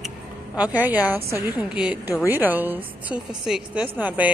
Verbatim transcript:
Okay, y'all, so you can get Doritos, two for six. That's not bad.